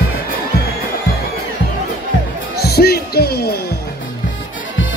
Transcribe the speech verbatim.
cinco.